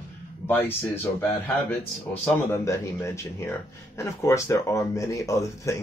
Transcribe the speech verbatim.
vices or bad habits, or some of them that he mentioned here. And of course there are many other things